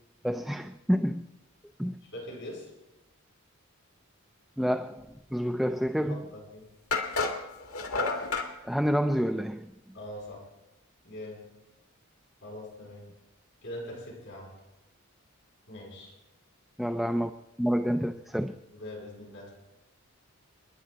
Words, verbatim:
بس. مش فاكر جس. لا، اصبر كده افتكر. فكر كده. هاني رمزي ولا ايه؟ اه صح. جامد. خلاص تمام. كده انت كسبت يا عم. ماشي. يلا يا عم، المرة الجاية انت اللي تكسبني. بإذن الله.